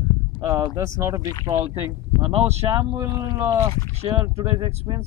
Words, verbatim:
uh, that's not a big problem thing. Uh, now Sham will uh, share today's experience.